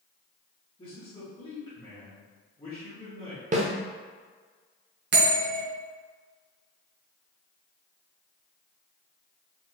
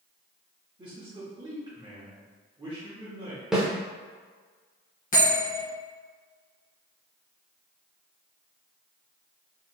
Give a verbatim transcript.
This is the Bleak Man. Wish you good night.